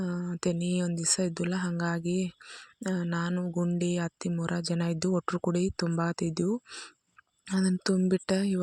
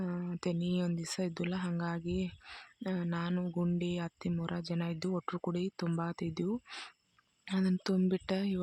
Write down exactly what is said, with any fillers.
ತೆನಿ ಒಂದು ದಿವಸ ಇದ್ದಿಲ್ಲ. ಹಾಗಾಗಿ ನಾನು ಗುಂಡಿ ಅತ್ತಿ ಮೂರ ಜನ ಇದ್ದು ಒಟ್ಟರು ಕೂಡಿ ತುಂಬಾತಿದ್ದೆವು. ಅದನ್ನು ತುಂಬಿಟ್ಟು ಇವಾಗ